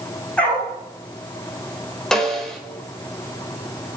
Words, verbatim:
(no speech)